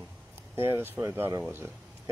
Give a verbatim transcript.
Yeah, that's what I thought it was.